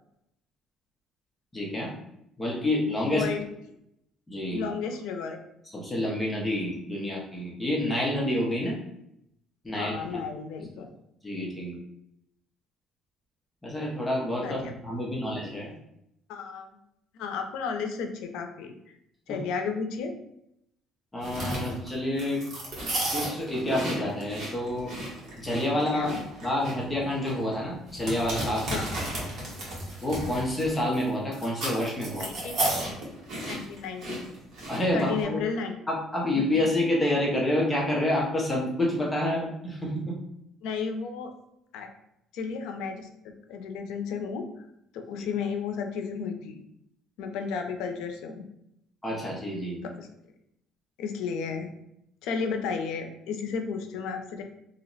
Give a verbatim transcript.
ठीक है, बल्कि लॉन्गेस्ट। वर्ल्ड जी। Longest river. सबसे लंबी नदी दुनिया की, ये नाइल नदी हो गई ना। नाइल हाँ नदी। नाइल बिल्कुल। जी ठीक। वैसे थोड़ा बहुत चलिए। हमें भी नॉलेज है। हाँ हाँ, आपको नॉलेज तो अच्छी है काफी। चलिए आगे पूछिए। अ, चलिए कुछ इतिहास की बात है तो जलियांवाला बाग हत्याकांड जो हुआ था ना, जलियांवाला बाग हाँ। हत्याकांड, वो कौन से साल में हुआ था, कौन से वर्ष में हुआ था? नाइनटीन अरे थर्टीन बाप रे, अप्रैल नाइन आप आप यूपीएससी की तैयारी कर रहे हो, क्या कर रहे हो, आपको सब कुछ पता है। नहीं वो एक्चुअली हम मैं जिस रिलीजन से हूँ तो उसी में ही वो सब चीजें हुई थी। मैं पंजाबी कल्चर से हूँ अच्छा जी जी। तो इसलिए इसलिए चलिए बताइए। इसी से पूछती हूँ मैं आपसे।